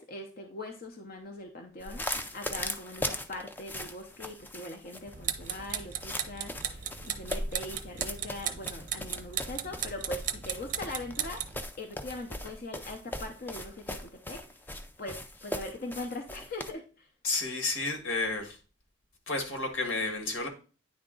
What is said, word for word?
este, huesos humanos del panteón acaban como en esa parte del bosque y pues digo, la gente como que va y lo busca y se mete y se arriesga. Bueno, a mí no me gusta eso, pero pues si te gusta la aventura, efectivamente puedes ir a esta parte del bosque de Chapultepec, pues, pues a ver qué te encuentras. Sí, sí, eh, pues por lo que me menciona,